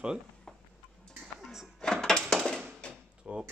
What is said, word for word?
Voll? Top.